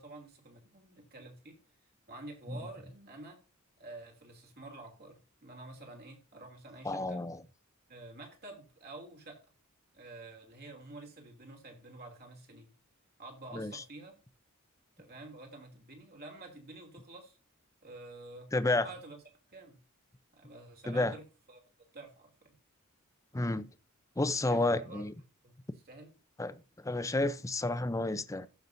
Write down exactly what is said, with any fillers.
طبعا لسه كنا بنتكلم فيه، وعندي حوار انا آه، في الاستثمار العقاري، ان انا مثلا ايه اروح مثلا اي شركه، اه آه، مكتب او شقه، آه، اللي هي هم لسه بيتبنوا سيتبنوا بعد خمس سنين، اقعد بقى اقسط ماشي. فيها، انت فاهم، لغايه ما تتبني، ولما تتبني وتخلص آه، اشوف بقى تباع. تبقى سعرها كام، هيبقى سعرها تباع. ضعف الضعف حرفيا. امم بص هو شايف الموضوع يعني، تستاهل؟ انا شايف الصراحه ان هو يستاهل.